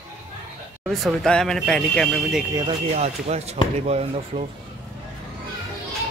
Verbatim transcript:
अभी सब बताया मैंने पहले कैमरे में देख लिया था कि आ चुका है छपरी बॉय ऑन द फ्लोर।